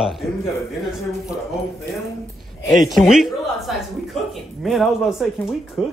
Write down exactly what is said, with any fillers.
Then we got a dinner table for the whole family. Hey, can we? Grill outside, so we cooking. Man, I was about to say, can we cook?